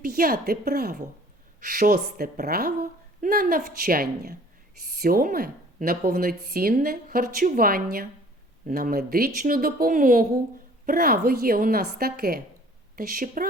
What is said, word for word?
п'яте право, шосте право на навчання, сьоме на повноцінне харчування, на медичну допомогу право є у нас таке. Та ще право